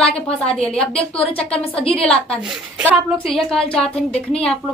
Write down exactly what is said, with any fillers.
के फंसा दिया। अब देख तोरे चक्कर में सजी रे लाता नहीं। तो आप लोग से यह कहना चाहते हैं, देखनी आप लोग